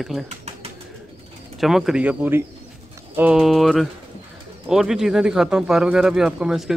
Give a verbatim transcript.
देख लें, चमक रही है पूरी। और और भी चीज़ें दिखाता हूँ, पर वगैरह भी आपको मैं इसके